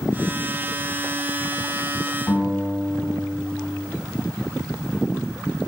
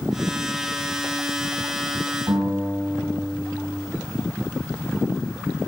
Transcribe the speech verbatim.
(no speech)